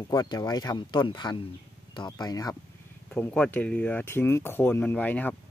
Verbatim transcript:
ก็จะไว้ทำต้นพันธุ์ต่อไปนะครับผมก็จะเหลือทิ้งโคนมันไว้นะครับ